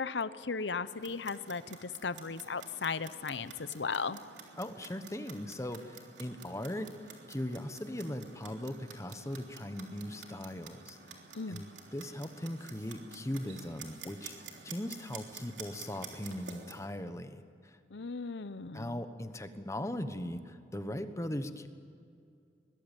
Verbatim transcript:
how curiosity has led to discoveries outside of science as well. Oh, sure thing. So, in art, curiosity led Pablo Picasso to try new styles. Mm. And this helped him create Cubism, which changed how people saw painting entirely. Mm. Now, in technology, the Wright brothers